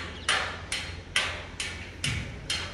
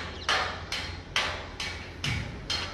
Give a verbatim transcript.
(no speech)